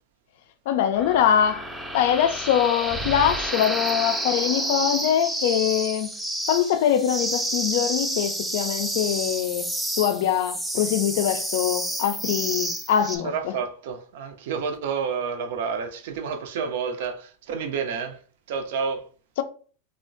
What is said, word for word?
Va bene, allora dai, adesso ti lascio, vado a fare le mie cose e fammi sapere però nei prossimi giorni se effettivamente tu abbia proseguito verso altri Sarà Asimov. fatto. Anch'io vado a lavorare. Ci sentiamo la prossima volta. Stammi bene, eh? Ciao ciao. Ciao.